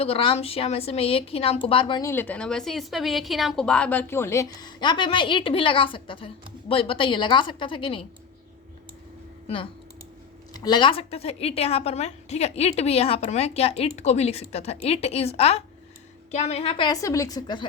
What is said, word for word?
तो राम श्याम ऐसे में एक ही नाम को बार बार नहीं लेते हैं ना, वैसे इस पे भी एक ही नाम को बार बार क्यों ले। यहाँ पे मैं ईट भी लगा सकता था, बताइए लगा सकता था कि नहीं ना, लगा सकता था ईट यहाँ पर मैं, ठीक है। ईट भी यहाँ पर मैं क्या ईट को भी लिख सकता था, ईट इज अ, क्या मैं यहाँ पे ऐसे भी लिख सकता था,